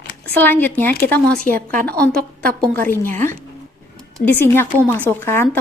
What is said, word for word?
Selanjutnya kita mau siapkan untuk tepung keringnya. Di sini aku masukkan